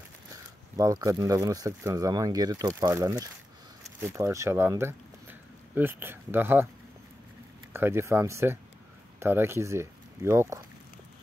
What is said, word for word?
Bal kadında bunu sıktığın zaman geri toparlanır. Bu parçalandı. Üst daha kadifemsi, tarak izi yok.